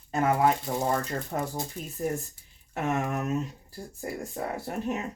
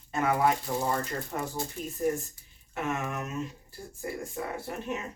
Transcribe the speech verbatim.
and I like the larger puzzle pieces. Um, does it say the size on here?